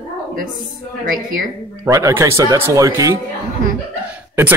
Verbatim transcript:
this right here. Right, okay, so that's Loki. Mm-hmm. It's a